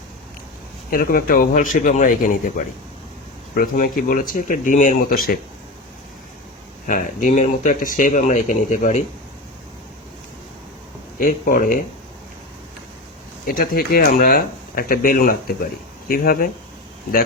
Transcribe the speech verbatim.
এরকম একটা oval shape আমরা এঁকে নিতে পারি। প্রথমে কি বলেছি, একটা ডিমের মতো শেপ, হ্যাঁ ডিমের মতো একটা শেপ আমরা এঁকে নিতে পারি। এরপরে এটা থেকে আমরা একটা বেলুন আঁকতে পারি। কিভাবে?